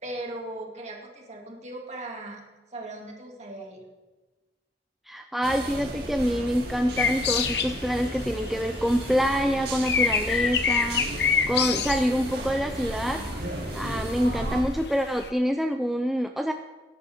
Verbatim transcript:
pero quería cotizar contigo para saber a dónde te gustaría ir. Ay, fíjate que a mí me encantan todos estos planes que tienen que ver con playa, con naturaleza, con salir un poco de la ciudad. Ah, me encanta mucho, pero ¿tienes algún, o sea,